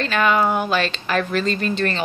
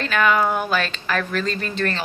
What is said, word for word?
Right now, like, I've really been doing